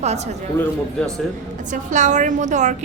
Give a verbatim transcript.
পাঁচ হাজার। ফুলের মধ্যে আছে, আচ্ছা ফ্লাওয়ারের মধ্যে অর্কিড